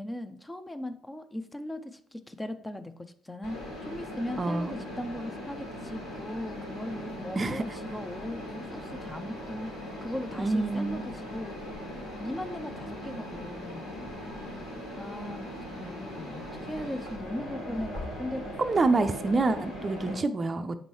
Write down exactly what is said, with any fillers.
는 처음에만 '어 이 샐러드 집기 기다렸다가 내 거 집잖아. 좀 있으면 샐러드 어. 집던 거로 스파게티 집고 그걸로 면도 집어오고 소스 담고 그걸로 다시 샐러드 음. 집어오고 니맛 내맛 다섯 개거든. 아 정말 어떻게 해야 될지 너무 불편해 가지고 근데 쪼끔 남아 있으면 또 눈치 보여. 뭐